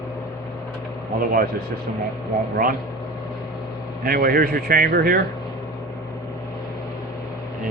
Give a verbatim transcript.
Otherwise the system won't, won't run. Anyway, here's your chamber here.